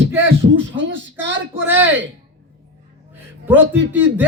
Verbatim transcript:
দেশকে সুসংস্কার করে প্রতিটি